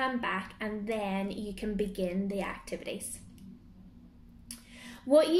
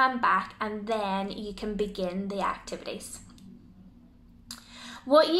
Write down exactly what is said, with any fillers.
hand back, and then you can begin the activities. What you